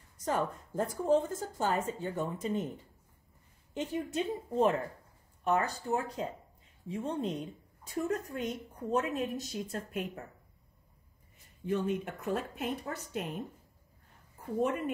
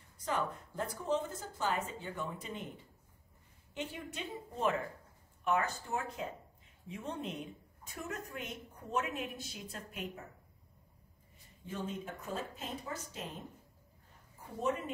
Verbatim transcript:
So let's go over the supplies that you're going to need. If you didn't order our store kit, you will need two to three coordinating sheets of paper. You'll need acrylic paint or stain, coordinating